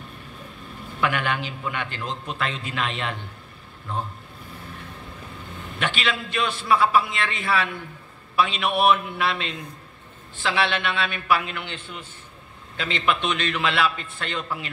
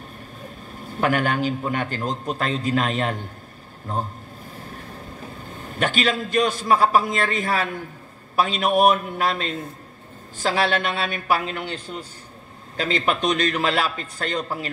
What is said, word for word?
Panalangin po natin, huwag po tayo denial, no? Dakilang Diyos makapangyarihan, Panginoon namin, sa ngalan ng aming Panginoong Yesus, kami patuloy lumalapit sa iyo, Panginoon.